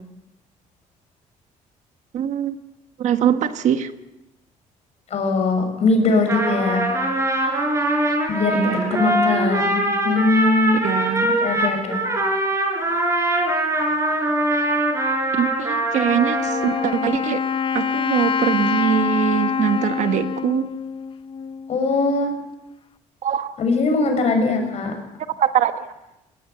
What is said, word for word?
Hmm, level empat sih. Oh, middle juga ya. Biar bertekan. Hmm, Ya. oke oke oke. Ini kayaknya sebentar lagi aku mau pergi ngantar adekku. Oh, habis ini mau ngantar adik ya, Kak?